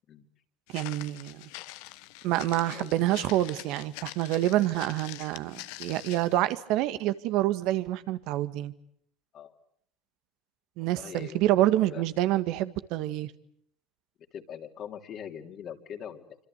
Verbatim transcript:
يعني ما ما حبيناهاش خالص يعني، فإحنا غالبًا ه هن يا يا دعاء السماء يا طيبة رُز زي ما إحنا متعودين. آه. الناس والله الكبيرة برضه مش بتبقى مش دايمًا بيحبّوا التغيير. بتبقى الإقامة فيها جميلة وكده والّا إيه؟